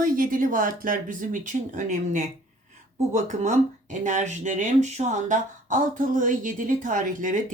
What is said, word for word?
Yedili vaatler bizim için önemli. Bu bakımım, enerjilerim şu anda altılı, yedili tarihlere